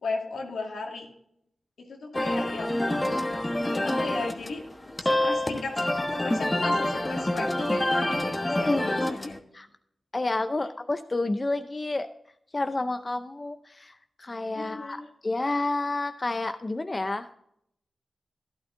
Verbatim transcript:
W F O dua hari. Itu tuh kayak yang apa ya, jadi stres tingkat stresnya tuh masih stres web-nya gitu sih aku biasanya. Eh, ya aku aku setuju lagi share sama kamu. Kayak Mhm. ya kayak gimana ya?